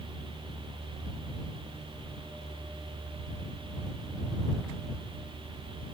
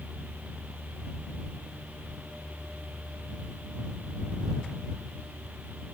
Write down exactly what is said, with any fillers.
(no speech)